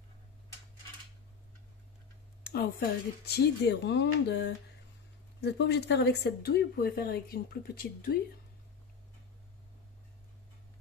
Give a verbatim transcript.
On va vous faire des petits, des rondes. Vous n'êtes pas obligé de faire avec cette douille, vous pouvez faire avec une plus petite douille.